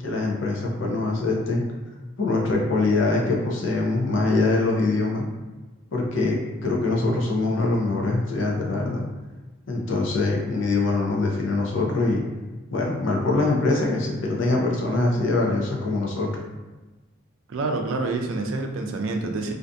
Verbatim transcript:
que las empresas pues nos acepten por nuestras cualidades que poseemos, más allá de los idiomas, porque creo que nosotros somos uno de los mejores estudiantes, la verdad. Entonces, un idioma no nos define a nosotros y, bueno, mal por las empresas que se pierden a personas así de valiosas como nosotros. Claro, claro, Edison, ese es el pensamiento. Es decir,